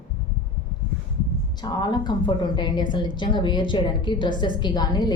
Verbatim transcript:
చాలా కంఫర్ట్ ఉంటాయండి అసలు నిజంగా వేర్ చేయడానికి డ్రెస్సెస్కి కానీ